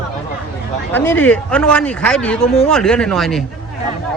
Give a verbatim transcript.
อันนี้ดิอ่อนๆนี่ขายดีกว่าหมูว่าเหลือหน่อยๆนี่